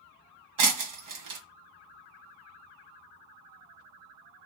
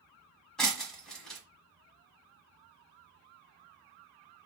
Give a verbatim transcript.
(no speech)